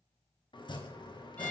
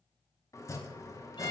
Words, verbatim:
(no speech)